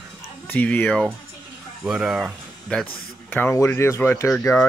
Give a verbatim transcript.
T V L. But uh, that's kind of what it is right there, guys.